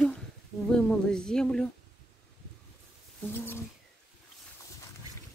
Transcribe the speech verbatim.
Вымыла землю. Ой.